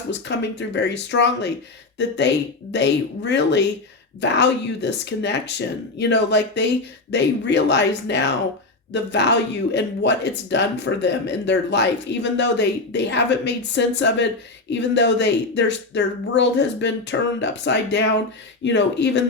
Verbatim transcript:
was coming through very strongly, that they they really value this connection. You know, like they they realize now the value and what it's done for them in their life, even though they they haven't made sense of it, even though they their their world has been turned upside down, you know, even